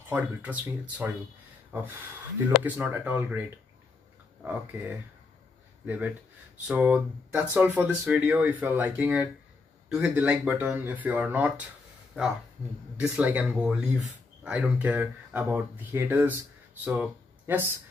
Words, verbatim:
horrible. Trust me, it's horrible. Uh, the look is not at all great. Okay, leave it. So that's all for this video. If you're liking it, do hit the like button. If you are not, ah, dislike and go, leave. I don't care about the haters. So yes,